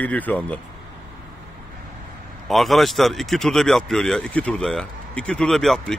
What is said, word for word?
gidiyor şu anda. Arkadaşlar iki turda bir atlıyor ya. iki turda ya. iki turda bir atlıyor.